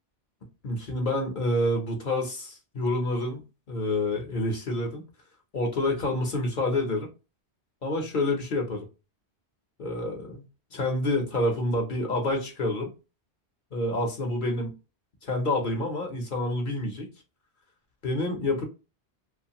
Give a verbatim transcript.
Şimdi ben e, bu tarz yorumların, e, eleştirilerin ortada kalması müsaade ederim. Ama şöyle bir şey yaparım. E, Kendi tarafımda bir aday çıkarırım. E, aslında bu benim kendi adayım ama insanlar bunu bilmeyecek. Benim yapı